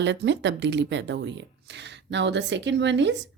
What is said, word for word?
हालत में तब्दीली पैदा हुई है। Now the second one is